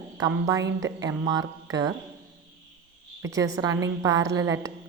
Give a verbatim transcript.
combined M R curve which is running parallel at